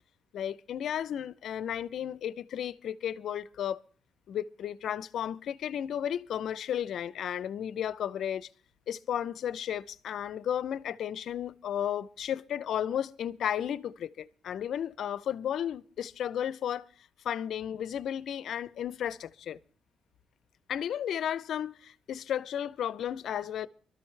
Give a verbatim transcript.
Like India's uh, nineteen eighty-three Cricket World Cup victory transformed cricket into a very commercial giant, and media coverage, sponsorships, and government attention uh, shifted almost entirely to cricket. And even uh, football struggled for funding, visibility, and infrastructure. And even there are some structural problems as well.